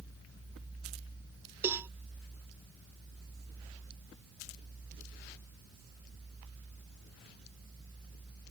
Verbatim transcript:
(no speech)